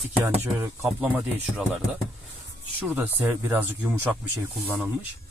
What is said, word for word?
Yani şöyle kaplama değil şuralarda. Şurada birazcık yumuşak bir şey kullanılmış.